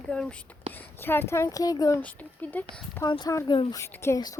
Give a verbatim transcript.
görmüştük. Kertenkele görmüştük. Bir de panter görmüştük en son.